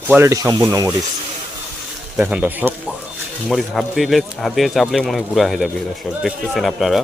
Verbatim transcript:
Quality সম্পূর্ণ মরিচ দেখেন দর্শক, মরিচ হাত দিলে হাত দিয়ে চাপলেই মনে হয় গুঁড়া হয়ে যাবে দর্শক, দেখতেছেন আপনারা।